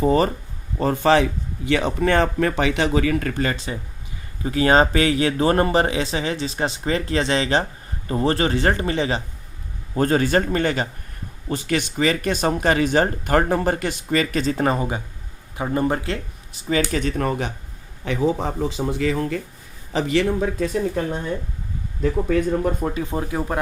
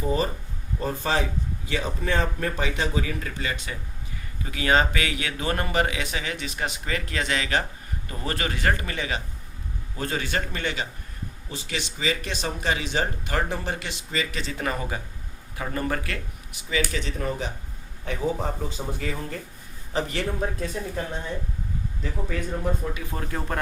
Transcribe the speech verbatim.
Four और five ये अपने आप में पाइथागोरियन ट्रिपलेट्स है, क्योंकि यहाँ पे ये दो नंबर ऐसे है जिसका स्क्वायर किया जाएगा तो वो जो रिज़ल्ट मिलेगा वो जो रिज़ल्ट मिलेगा उसके स्क्वायर के सम का रिज़ल्ट थर्ड नंबर के स्क्वायर के जितना होगा, थर्ड नंबर के स्क्वायर के जितना होगा। आई होप आप लोग समझ गए होंगे। अब ये नंबर कैसे निकालना है, देखो पेज नंबर फोर्टी फोर के ऊपर